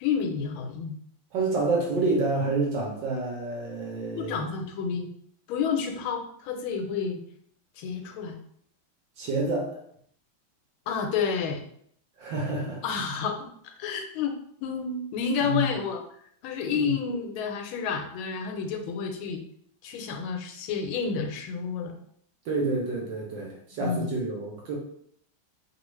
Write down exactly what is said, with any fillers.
玉米泥好硬，它是长在土里的还是长在不长在土里，不用去泡，它自己会结出来。茄子？啊，对啊，嗯，你应该问我它是硬的还是软的，然后你就不会去去想到些硬的食物了。对对对对对，下次就嗯，有更